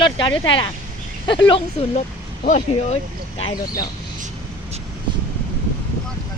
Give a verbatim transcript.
รถจอดอยู่ไทยล่ะลงศูนย์รถโอ้ยโอ้ยกายรถแล้ว